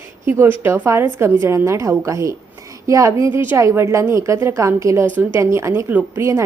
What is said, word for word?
ही गोष्ट फारच कमी जणांना ठाऊक आहे. या अभिनेत्रीच्या आईवडिलांनी एकत्र काम केलं असून त्यांनी अनेक लोकप्रिय